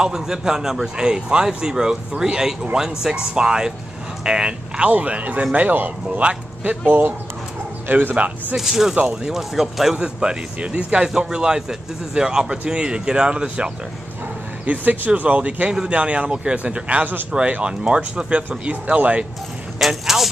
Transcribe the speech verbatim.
Alvin zip pound number is A five zero three eight one six five, and Alvin is a male black pit bull who's about six years old, and he wants to go play with his buddies here. These guys don't realize that this is their opportunity to get out of the shelter. He's six years old. He came to the Downey Animal Care Center as a stray on March the fifth from East L A, and Alvin